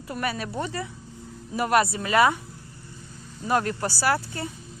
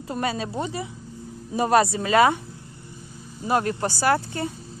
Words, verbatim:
У мене буде нова земля, нові посадки.